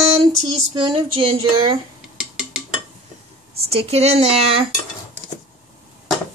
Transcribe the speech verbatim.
One teaspoon of ginger. Stick it in there.